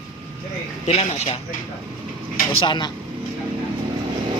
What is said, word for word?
Pila na siya? O sana?